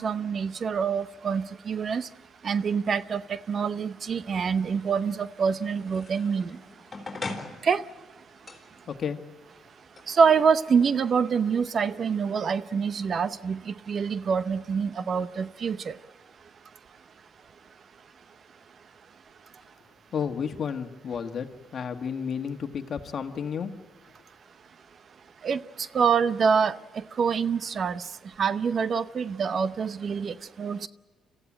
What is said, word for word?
some nature of consequence and the impact of technology and the importance of personal growth and meaning. Okay. Okay. So I was thinking about the new sci-fi novel I finished last week. It really got me thinking about the future. Oh, which one was that? I have been meaning to pick up something new. It's called The Echoing Stars. Have you heard of it? The authors really explored.